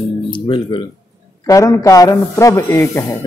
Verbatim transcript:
बिल्कुल। करण कारण प्रभ एक है।